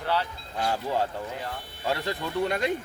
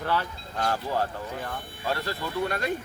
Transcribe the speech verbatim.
राज हाँ वो आता हो और उससे छोटू ना गई